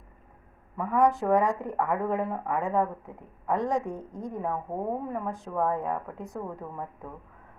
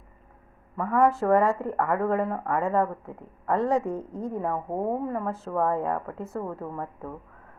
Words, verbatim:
ಮಹಾಶಿವರಾತ್ರಿ ಹಾಡುಗಳನ್ನು ಆಡಲಾಗುತ್ತದೆ. ಅಲ್ಲದೆ ಈ ದಿನ ಓಂ ನಮಃ ಶಿವಾಯ ಪಠಿಸುವುದು ಮತ್ತು